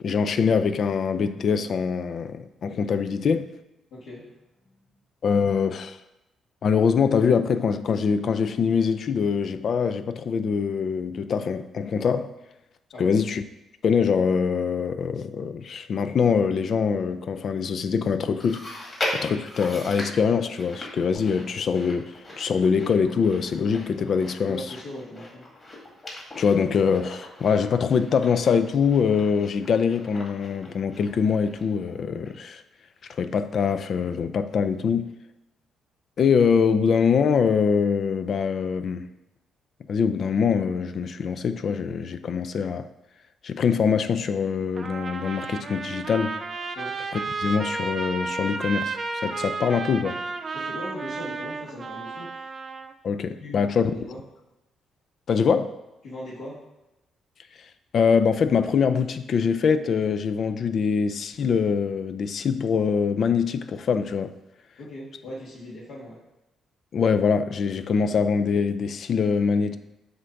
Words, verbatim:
J'ai enchaîné avec un B T S en, en comptabilité. Ok. Euh, pff, malheureusement, tu as vu, après, quand, quand j'ai, quand j'ai fini mes études, euh, j'ai pas, j'ai pas trouvé de, de taf en, en compta. Parce que Ah vas-y, bon? tu, tu connais, genre, euh, maintenant, euh, les gens, euh, quand, enfin, les sociétés, quand elles te recrutent, elles te recrutent à, à l'expérience, tu vois. Parce que vas-y, euh, tu sors de, tu sors de l'école et tout, euh, c'est logique que tu pas Ouais, c'est d'expérience. chaud, ouais, de fou. Tu vois, donc, euh, voilà, j'ai pas trouvé de taf dans ça et tout. Euh, j'ai galéré pendant, pendant quelques mois et tout. Euh, je trouvais pas de taf, euh, j'avais pas de taf et tout. Et euh, au bout d'un moment, euh, bah, euh, vas-y, au bout d'un moment, euh, je me suis lancé, tu vois, j'ai j'ai commencé à... J'ai pris une formation sur, euh, dans, dans le marketing digital, Ouais. précisément sur, euh, sur l'e-commerce. Ça, te- ça te parle un peu ou pas? Ok, ouais, ouais, bien sûr, l'e-commerce, ouais, ça me parle de fou. Ok. Bah, Tu, tu tu vois, vendais quoi? t'as dit quoi? Tu vendais quoi? Euh, bah, en fait, ma première boutique que j'ai faite, euh, j'ai vendu des cils, euh, des cils pour, euh, magnétiques pour femmes, tu vois. Ok, ouais, tu ciblais des femmes, ouais. Ouais, voilà, j'ai j'ai commencé à vendre des, des cils euh, magnétiques.